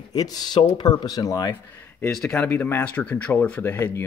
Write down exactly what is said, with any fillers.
Its sole purpose in life is to kind of be the master controller for the head unit.